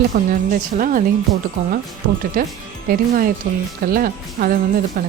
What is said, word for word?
இல்லை கொஞ்சம் இருந்துச்சுன்னா அதையும் போட்டுக்கோங்க. போட்டுட்டு பெருங்காயத்தூள் இருக்குல்ல அதை வந்து இது பண்ணி